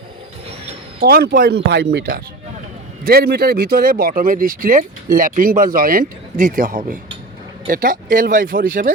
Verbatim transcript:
One point five metre দেড় মিটারের ভিতরে বটমের স্টিলের ল্যাপিং বা জয়েন্ট দিতে হবে। এটা এল বাই ফোর হিসেবে